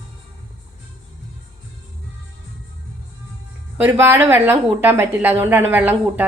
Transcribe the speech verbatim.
ഒരുപാട് വെള്ളം കൂട്ടാൻ പറ്റില്ല, അതുകൊണ്ടാണ് വെള്ളം കൂട്ടാൻ